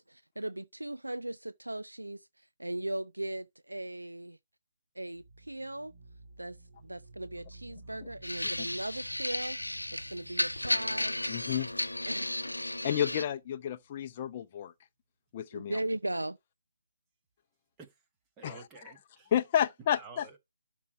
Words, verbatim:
It'll be two hundred Satoshis, and you'll get a a pill that's that's gonna be a cheeseburger, and you'll get another pill that's gonna be your fries. Mm-hmm. And you'll get a you'll get a free Zerbal Vork with your meal. There you go. Okay.